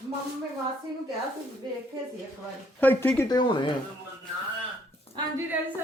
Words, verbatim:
Mummy ਵਾਸੀ ਨੂੰ ਕਿਹਾ ਸੀ ਵੇਖੇ ਸੀ ਇੱਕ ਵਾਰੀ ਇੱਥੇ ਕਿਤੇ ਹੋਣੇ ਆ। ਹਾਂਜੀ ਡੈਡੀ।